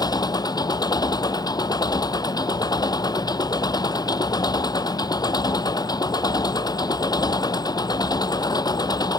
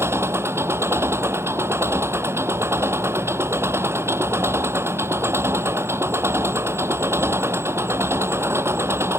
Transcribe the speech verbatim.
(no speech)